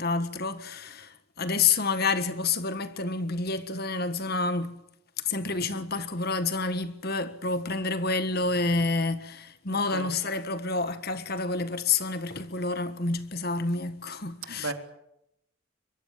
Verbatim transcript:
tutt'altro. Adesso magari se posso permettermi il biglietto sai, nella zona sempre vicino al palco, però la zona V I P, provo a prendere quello e in modo da non stare proprio accalcata con le persone, perché quell'ora comincia a pesarmi, ecco. Beh,